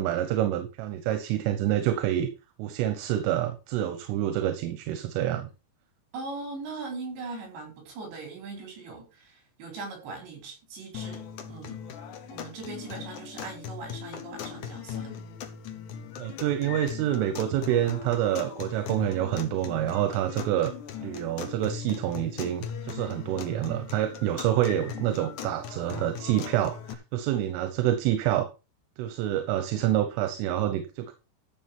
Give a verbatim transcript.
买了这个门票，你在七天之内就可以无限次的自由出入这个景区，是这样。哦，那应该还蛮不错的耶，因为就是有有这样的管理机制。嗯，我们这边基本上就是按一个晚上一个晚上这样算。对，因为是美国这边它的国家公园有很多嘛，然后它这个旅游这个系统已经就是很多年了，它有时候会有那种打折的季票，就是你拿这个季票就是呃 Seasonal Plus， 然后你就